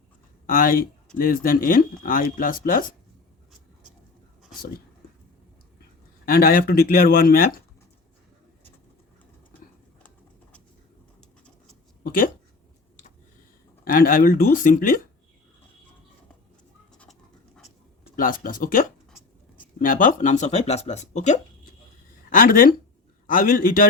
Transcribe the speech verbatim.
i less than n, I plus plus sorry, and I have to declare one map. Okay, and I will do simply plus plus. Okay, map of nums of I plus plus. Okay, and then I will iterate